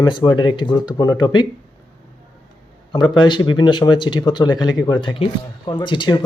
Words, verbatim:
MS ওয়ার্ডের একটি গুরুত্বপূর্ণ টপিক। আমরা প্রায়শই বিভিন্ন সময় চিঠিপত্র লেখালেখি করে থাকি। চিঠির